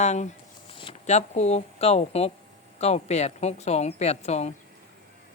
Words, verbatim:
จับคู่เก้าหกเก้าแปดหกสองแปดสอง